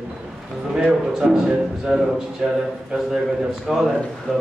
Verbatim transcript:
Rozumieją po czasie, że nauczyciele każdego dnia w szkole